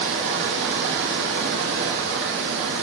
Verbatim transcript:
(no speech)